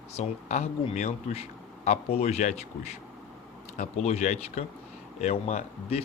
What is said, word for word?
são argumentos apologéticos. Apologética é uma